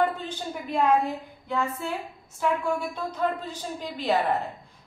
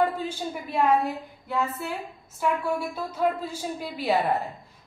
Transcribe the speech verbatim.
third position पे भी are है, यहाँ से स्टार्ट करोगे तो थर्ड पोजीशन पे भी आर आ रहा है,